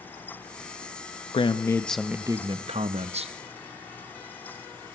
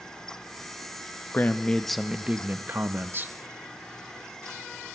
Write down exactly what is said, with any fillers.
Graham made some indignant comments.